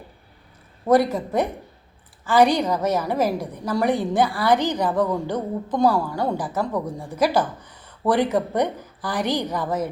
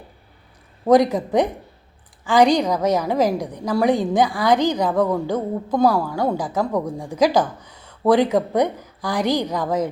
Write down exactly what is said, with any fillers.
ഒരു കപ്പ് അരി റവയാണ് വേണ്ടത്. നമ്മൾ ഇന്ന് അരി റവ കൊണ്ട് ഉപ്പുമാവാണ് ഉണ്ടാക്കാൻ പോകുന്നത് കേട്ടോ. ഒരു കപ്പ് അരി റവ